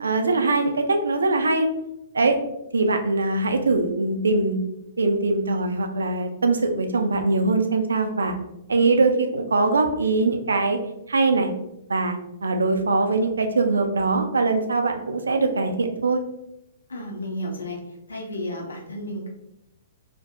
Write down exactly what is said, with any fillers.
Ờ, rất là hay, những cái cách nó rất là hay. Đấy, thì bạn, à, hãy thử, ừm, tìm tìm tìm tòi hoặc là tâm sự với chồng bạn nhiều hơn xem sao. Và anh ấy đôi khi cũng có góp ý những cái hay này và, à, đối phó với những cái trường hợp đó và lần sau bạn cũng sẽ được cải thiện thôi. À, mình hiểu rồi này. Thay vì, à, bản thân mình